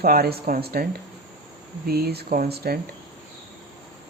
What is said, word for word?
R is constant, V is constant,